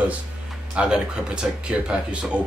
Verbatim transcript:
because I got a protect care package to open.